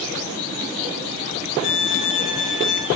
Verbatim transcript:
(no speech)